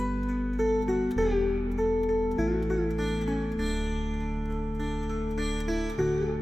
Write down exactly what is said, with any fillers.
(no speech)